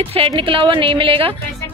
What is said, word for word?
Thread निकला हुआ नहीं मिलेगा।